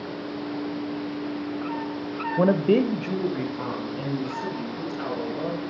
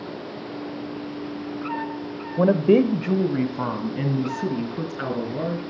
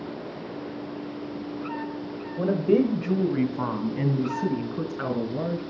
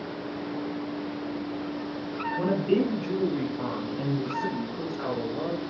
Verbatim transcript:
When a big jewelry firm in the city puts out a large